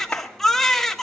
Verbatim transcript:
(no speech)